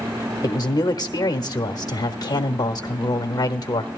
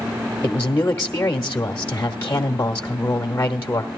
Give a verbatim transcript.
It was a new experience to us to have cannonballs come rolling right into our